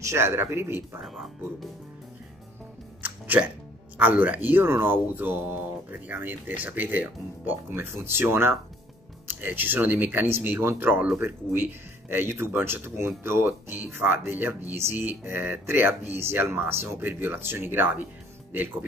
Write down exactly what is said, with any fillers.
eccetera, cioè, allora, io non ho avuto praticamente, sapete un po' come funziona, eh, ci sono dei meccanismi di controllo per cui eh, YouTube a un certo punto ti fa degli avvisi, eh, tre avvisi al massimo per violazioni gravi del copyright